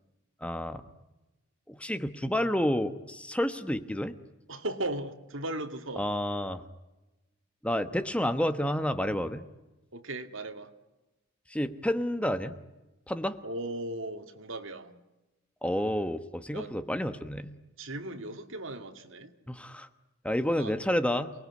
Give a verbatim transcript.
아, 혹시 그 두 발로 설 수도 있기도 해? 두 발로도 서. 아, 나 대충 안 거 같은 거 하나 말해봐도 돼? 오케이, 말해봐. 혹시 팬다 아니야? 판다? 오, 정답이야. 어우, 어, 야, 생각보다 빨리 맞췄네. 질문 여섯 개 만에 맞추네. 야, 이번엔 내 대단하다. 차례다.